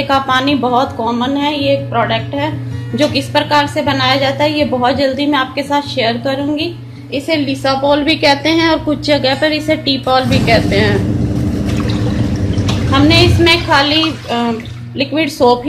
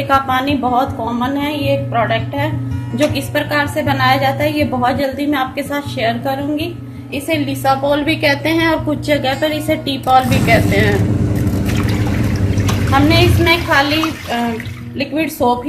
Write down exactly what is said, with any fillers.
का पानी बहुत कॉमन है, ये एक प्रोडक्ट है जो किस प्रकार से बनाया जाता है ये बहुत जल्दी मैं आपके साथ शेयर करूंगी। इसे लिसापोल भी कहते हैं और कुछ जगह पर इसे टीपॉल भी कहते हैं। हमने इसमें खाली लिक्विड सोप